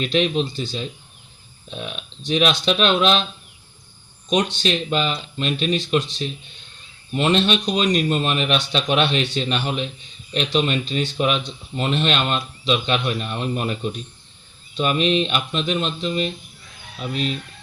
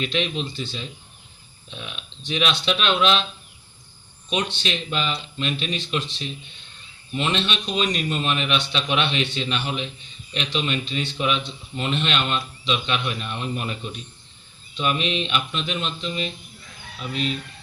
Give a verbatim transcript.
এটাই বলতে চাই যে রাস্তাটা ওরা করছে বা মেনটেনেন্স করছে মনে হয় খুবই নিম্নমানের রাস্তা করা হয়েছে, না হলে এত মেনটেনেন্স করা মনে হয় আমার দরকার হয় না, আমি মনে করি। তো আমি আপনাদের মাধ্যমে আমি